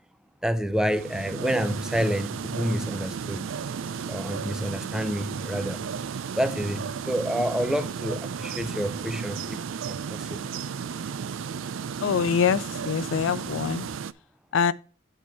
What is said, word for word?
That is why uh, when I'm silent, people misunderstood or misunderstand me rather. That is it. So uh, I'd love to appreciate your question if uh, possible. Oh yes, yes, I have one. And